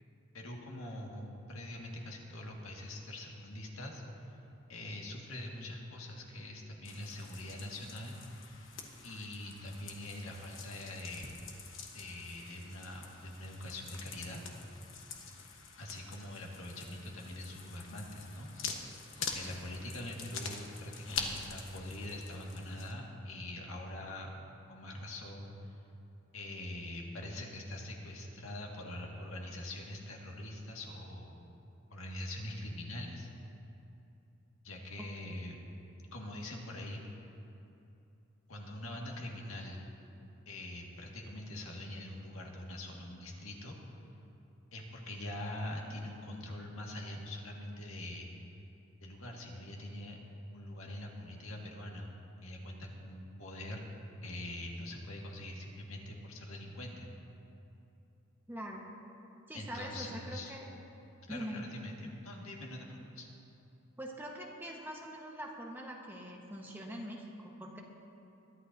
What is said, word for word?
Perú, como prácticamente casi todos los países tercermundistas, eh, sufre de muchas cosas, que es también la seguridad nacional y también eh, la falta de, de- de una, de una educación de calidad, así como el aprovechamiento también de sus gobernantes, ¿no? Porque la política en el Perú prácticamente está podrida, está abandonada y ahora, con más razón, eh, parece que está secuestrada por or- organizaciones terroristas o organizaciones criminales, ya que, como dicen por ahí, cuando una banda criminal eh, prácticamente se adueña de un lugar, de una zona, un distrito, es porque ya tiene un control más allá no solamente de, del lugar, sino ya tiene un lugar en la política peruana, porque ya cuenta con un poder que no se puede conseguir simplemente por ser delincuente. Claro. Sí, sabes, o sea, creo Entonces, que, claro, dime. claro, dime, dime, no, dime, no te preocupes. Pues creo que, que es más o menos la forma en la que funciona en México, porque